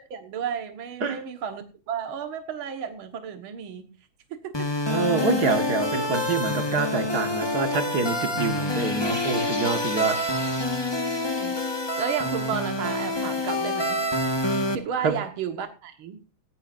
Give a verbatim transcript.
เขียนด้วยไม่ไม่มีความรู้สึกว่าโอ้ไม่เป็นไรอยากเหมือนคนอื่นไม่มีเออโอ้ยแจ๋วแจ๋วเป็นคนที่เหมือนกับกล้าแตกต่างแล้วก็ชัดเจนในจุดยืนของตัวเองเนาะโอ้สุดยอดสุดยอดแล้วอย่างคุณบอลนะคะแอบถามกลับได้ไหมคิดว่าครับ อยากอยู่บ้านไหน